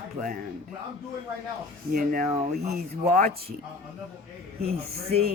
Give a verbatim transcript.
plan. You know, he's watching. He's seeing.